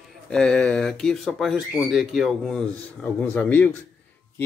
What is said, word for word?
É, aqui só para responder aqui alguns, alguns amigos.